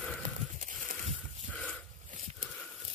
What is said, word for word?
(no speech)